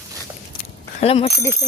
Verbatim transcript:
Alam, Mercedes